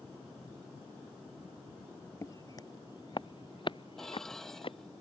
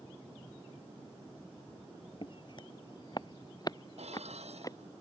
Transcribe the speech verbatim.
(no speech)